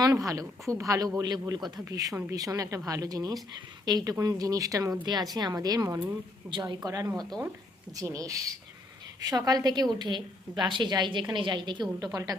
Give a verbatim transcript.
ভীষণ ভালো, খুব ভালো বললে ভুল কথা, ভীষণ ভীষণ একটা ভালো জিনিস। এইটুকুন জিনিসটার মধ্যে আছে আমাদের মন জয় করার মতন জিনিস। সকাল থেকে উঠে বাসে যাই, যেখানে যাই দেখি উল্টোপাল্টা